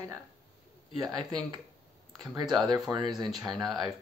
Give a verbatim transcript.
China? Yeah, I think compared to other foreigners in China, I've